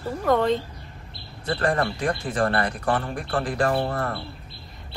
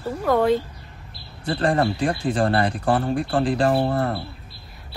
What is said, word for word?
Đúng rồi. Rất lấy làm tiếc, thì giờ này thì con không biết con đi đâu.